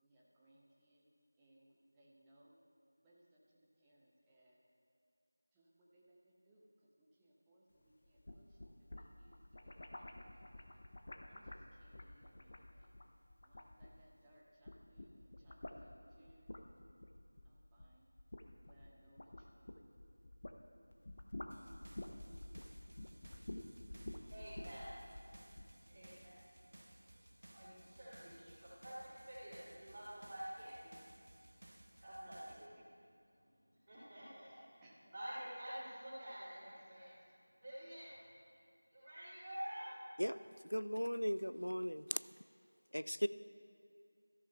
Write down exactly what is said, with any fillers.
we have grandkids, and they know, but it's up to the parents as to what they let them do, because we can't force or we can't push. And the thing is, I'm just a candy eater anyway. As long as I got dark chocolate and chocolate covered cherries, I'm fine. But I know the truth. Amen. Amen. Well, you certainly keep a perfect figure to be level that candy. God bless you. I, I just look at it and say, Vivian, you ready, girl? Yep. Good morning. Good morning. Excuse